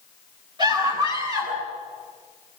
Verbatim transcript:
(no speech)